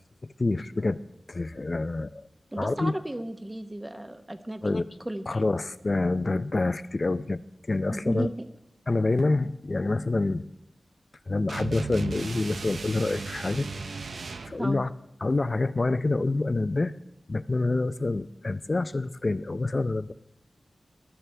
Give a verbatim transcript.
كتير بجد. آه، بس عربي. عربي وانجليزي بقى اجنبي، طيب كله. خلاص، ده ده ده في كتير قوي بجد. يعني اصلا انا أنا دايما يعني مثلا لما حد مثلا يقول لي مثلا قول لي رايك في حاجه، فاقول له اه. ع- اقول له على حاجات معينه كده، اقول له انا ده بتمنى ان انا مثلا انساه عشان اشوفه تاني، او مثلا انا